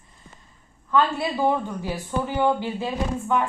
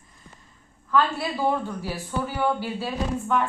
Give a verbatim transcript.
Hangileri doğrudur diye soruyor. Bir devremiz var.